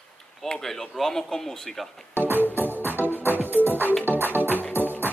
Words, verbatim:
Ok, lo probamos con música.